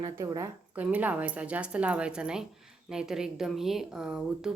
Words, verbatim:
तेवढा कमी लावायचा, जास्त लावायचा नाही, नाहीतर एकदम ही उतू